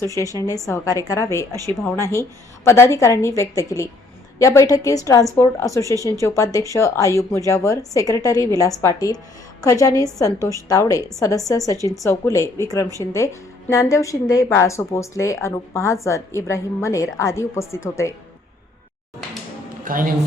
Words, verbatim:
असोसिएशनने सहकार्य करावे अशी भावनाही पदाधिकाऱ्यांनी व्यक्त केली। या बैठकीस ट्रान्सपोर्ट असोसिएशनचे उपाध्यक्ष आयुब मुजावर, सेक्रेटरी विलास पाटील, खजानीस संतोष तावडे, सदस्य सचिन चौकुले, विक्रम शिंदे, ज्ञानदेव शिंदे, बाळासो भोसले, अनुप महाजन, इब्राहिम मनेर आदी उपस्थित होते।